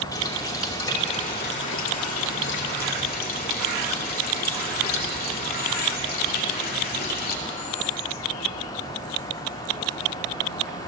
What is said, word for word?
(no speech)